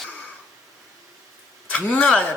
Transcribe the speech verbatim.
장난 아니야.